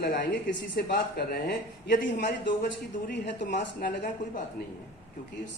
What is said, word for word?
लगाएंगे, किसी से बात कर रहे हैं, यदि हमारी दो गज की दूरी है तो मास्क ना लगाएं, कोई बात नहीं है, क्योंकि